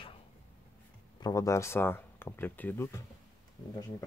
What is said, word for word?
Провода эр эс а в комплекте идут. Даже не